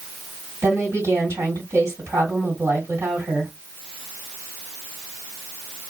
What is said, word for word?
Then they began trying to face the problem of life without her.